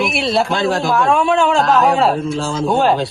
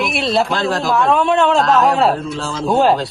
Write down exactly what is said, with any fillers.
મારી વાત મારવા મને હમણાં